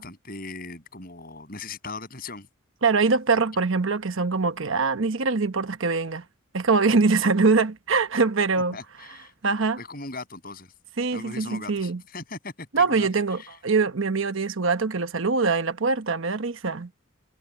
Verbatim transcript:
bastante como necesitados de atención. Claro, hay dos perros, por ejemplo, que son como que, ah, ni siquiera les importa que venga. Es como que ni te saludan, pero, ajá. Es como un gato, entonces. Sí, Algo sí, sí, así son sí, los gatos. sí. No, Tengo pero un yo gato. tengo, yo- mi amigo tiene su gato que lo saluda en la puerta, me da risa.